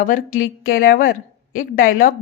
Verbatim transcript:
वर क्लिक केल्यावर एक डायलॉग